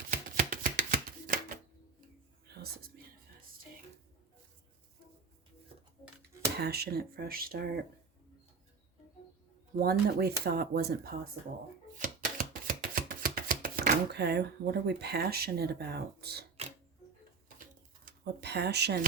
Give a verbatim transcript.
What else is manifesting? Passionate fresh start. One that we thought wasn't possible. Okay, what are we passionate about? What passion